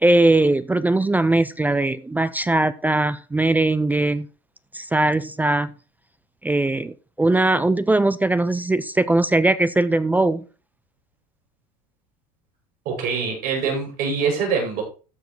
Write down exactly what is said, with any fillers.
Eh, pero tenemos una mezcla de bachata, merengue, salsa, eh, una, un tipo de música que no sé si se conoce allá, que es el dembow. Ok, el dem- y ese dembow.